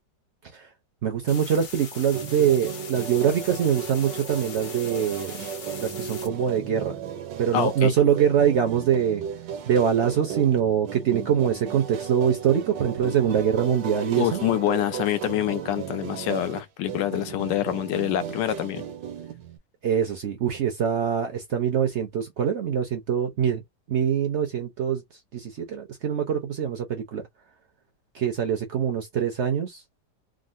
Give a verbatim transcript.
Me gustan mucho las películas de las biográficas y me gustan mucho también las de las que son como de guerra, pero Ah, no, ok. no solo guerra, digamos, de, de balazos, sino que tiene como ese contexto histórico, por ejemplo, de Segunda Guerra Mundial y Uf, eso. muy buenas. A mí también me encantan demasiado las películas de la Segunda Guerra Mundial y la primera también. Eso sí, uy, está, está mil novecientos, ¿cuál era? mil novecientos, mil, mil novecientos diecisiete, era, es que no me acuerdo cómo se llama esa película, que salió hace como unos tres años.